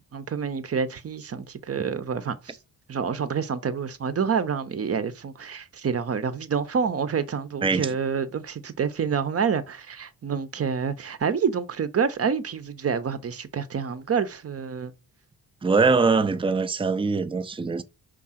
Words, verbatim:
Un peu manipulatrices, un petit peu, voilà, enfin, j'en j'en dresse un tableau, elles sont adorables, hein, mais elles font, c'est leur, leur vie d'enfant en fait, hein, donc Oui. euh, donc c'est tout à fait normal. Donc euh, ah oui, donc le golf, ah oui, puis vous devez avoir des super terrains de golf. euh. Ouais, ouais, on est pas mal servi dans ce sud-est.